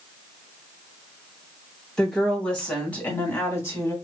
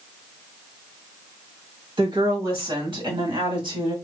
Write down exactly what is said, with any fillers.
The girl listened in an attitude